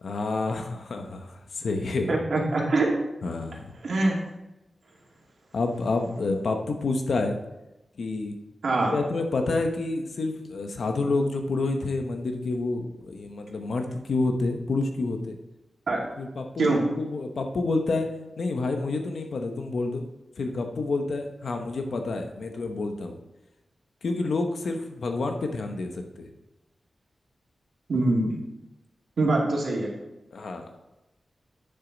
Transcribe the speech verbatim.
Ah, सही। हाँ। अब अब अ, पप्पू पूछता है कि क्या हाँ। तुम्हें पता है कि सिर्फ अ, साधु लोग जो पुरोहित थे मंदिर के वो ये मतलब मर्द क्यों होते, पुरुष क्यों होते? अ, तो फिर पप्पू क्यों? पप्पू बो- पप्पू बोलता है, नहीं भाई मुझे तो नहीं पता, तुम बोल दो। फिर गप्पू बोलता है, हाँ मुझे पता है, मैं तुम्हें बोलता हूँ। क्योंकि लोग सिर्फ भगवान पे ध्यान दे सकते हैं। हम्म, बात तो सही है। हाँ।